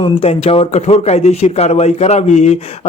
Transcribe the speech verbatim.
त्यांच्यावर कठोर कायदेशीर कारवाई करावी